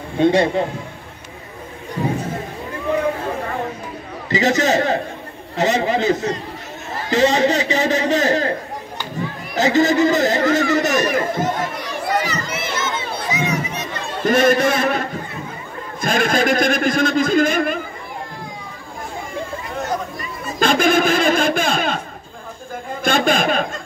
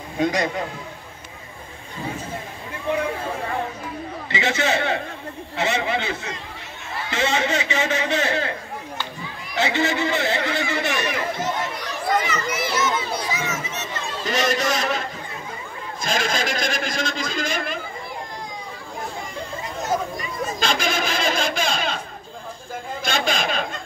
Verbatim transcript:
ঠিক আছে আবার প্লিজ কেউ আসবে কেউ দেখবে একদিন একদিন করে একদিন একদিন করে সাড়ে সাড়ে চারে পিছনে পিছনে চাপটা চাপটা চাপটা